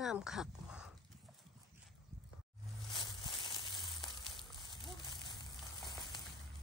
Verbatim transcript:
งามคัก